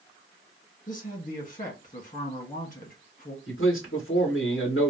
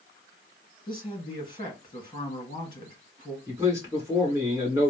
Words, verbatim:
This had the effect the farmer wanted. For he placed before me a note